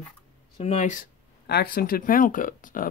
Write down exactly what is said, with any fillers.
some nice accented panel coats. Uh,